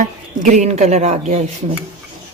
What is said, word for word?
Green colour आ गया इसमें।